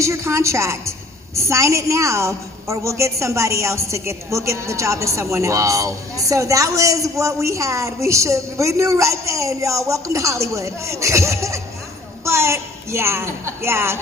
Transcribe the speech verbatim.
Here's your contract. Sign it now, or we'll get somebody else to get, we'll give the job to someone else. Wow. So that was what we had. We should, we knew right then, y'all, welcome to Hollywood. But yeah, yeah.